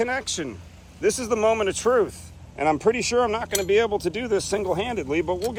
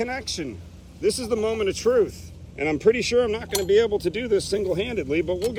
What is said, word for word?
connection. This is the moment of truth. And I'm pretty sure I'm not going to be able to do this single-handedly, but we'll get